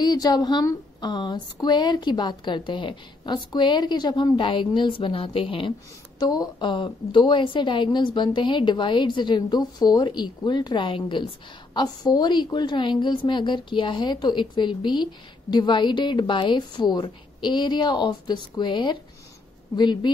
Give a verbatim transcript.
जब हम square uh, की बात करते हैं, स्क्वायर के जब हम डायगोनल्स बनाते हैं तो uh, दो ऐसे डायगोनल्स बनते हैं, divides it into four equal triangles. अब फोर इक्वल ट्रायंगल्स में अगर किया है तो it will be divided by four, area of the square will be